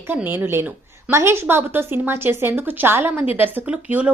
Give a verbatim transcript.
నేను లేను. మహేష్ బాబుతో సినిమా చేసేందుకు చాలా మంది దర్శకులు క్యూలో